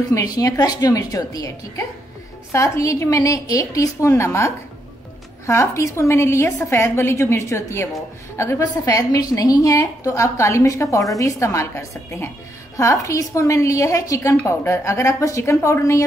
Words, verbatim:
मिर्च या क्रश जो मिर्च होती है, ठीक है। साथ लिए जी मैंने एक टीस्पून नमक, हाफ टी स्पून मैंने ली है सफेद वाली जो मिर्च होती है वो। अगर कोई सफेद मिर्च नहीं है तो आप काली मिर्च का पाउडर भी इस्तेमाल कर सकते हैं। हाफ टी स्पून मैंने लिया है चिकन पाउडर। अगर आपके पास चिकन पाउडर नहीं है